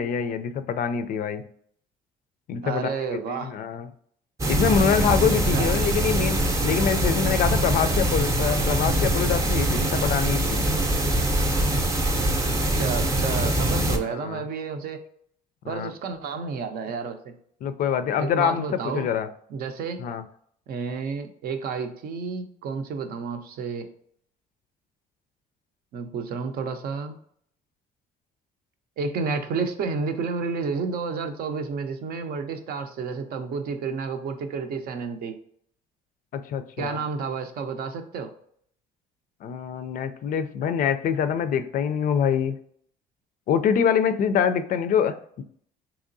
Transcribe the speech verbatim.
यही है, जिसे पटानी थी भाई, जिसे अरे पटानी हुई थी। वाह। हाँ, इसमें मृणाल ठाकुर भी थी हीरोइन, लेकिन ये मेन, लेकिन मैं जैसे मैंने कहा था प्रभास के पुल प्रभास के पुल असली थी, जिसे पटानी थी। अच्छा अच्छा, समझ तो गया था मैं हाँ भी उसे, पर हाँ। उसका नाम नहीं याद है यार उसे। लो कोई बात नहीं, अब एक जरा आप बात मुझसे बताओ, पूछो जरा। जैसे हाँ ए, एक आई थी, कौन सी बताऊं आपसे, मैं पूछ रहा हूँ थोड़ा सा। एक नेटफ्लिक्स पे हिंदी फिल्म रिलीज हुई थी दो हज़ार चौबीस में, जिसमें मल्टी स्टार्स थे, जैसे तब्बू थी, करीना कपूर थी, कृति सेनन थी। अच्छा क्या अच्छा। नाम था भाई, इसका बता सकते हो? नेटफ्लिक्स भाई, नेटफ्लिक्स ज्यादा मैं देखता ही नहीं हूँ भाई। ओटीटी वाली मैं चीज ज्यादा देखता नहीं, जो